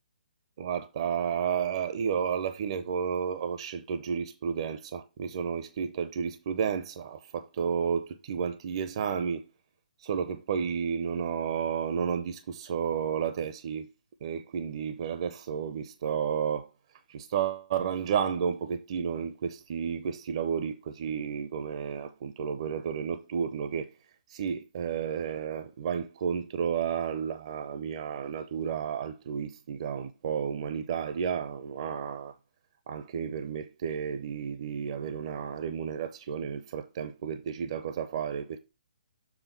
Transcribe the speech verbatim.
Guarda, io alla fine co- ho scelto giurisprudenza, mi sono iscritto a giurisprudenza, ho fatto tutti quanti gli esami, solo che poi non ho, non ho discusso la tesi e quindi per adesso mi sto, mi sto arrangiando un pochettino in questi, questi lavori, così come appunto l'operatore notturno che sì, eh, va incontro alla mia natura altruistica, un po' umanitaria, ma anche mi permette di, di avere una remunerazione nel frattempo che decida cosa fare.